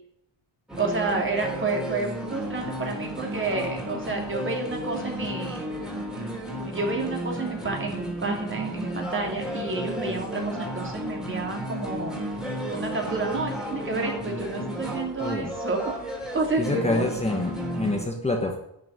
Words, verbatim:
O sea, era, fue, fue muy frustrante para mí porque, o sea, yo veía una cosa en mi, yo veía una cosa en mi, pa- en mi página, en, en mi pantalla, y ellos veían otra cosa, entonces me enviaban como una captura, no, eso tiene que ver esto, y yo no estoy viendo eso. O sea, Eso que haces en, en esas plataformas.